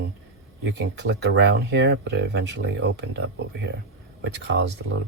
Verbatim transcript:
You can click around here, but it eventually opened up over here, which caused a little